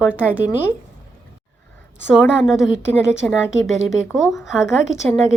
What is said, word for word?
ಕೊಡ್ತಾ ಇದ್ದೀನಿ. ಸೋಡಾ ಅನ್ನೋದು ಹಿಟ್ಟಿನಲ್ಲಿ ಚೆನ್ನಾಗಿ ಬೆರಿಬೇಕು. ಹಾಗಾಗಿ ಚೆನ್ನಾಗಿ